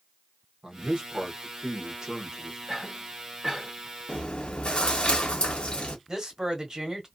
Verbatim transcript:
On his part, the king returned to his... This spurred the junior